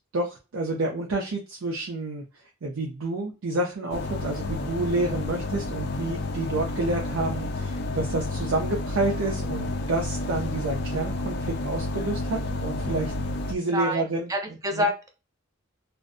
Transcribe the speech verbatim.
Doch, also der Unterschied zwischen, äh, wie du die Sachen aufnimmst, also wie du lehren möchtest und wie die dort gelehrt haben, dass das zusammengeprellt ist und das dann dieser Kernkonflikt ausgelöst hat und vielleicht diese Nein, Lehrerin ehrlich gesagt